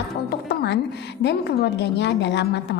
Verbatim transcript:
untuk teman dan keluarganya dalam matematika.